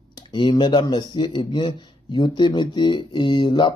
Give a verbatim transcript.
Et mesdames, messieurs, eh bien, yo te mette et la